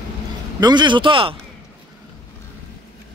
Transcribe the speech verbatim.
명주이 좋다.